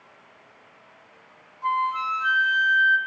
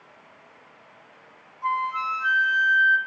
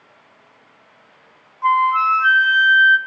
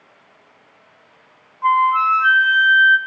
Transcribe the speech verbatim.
(no speech)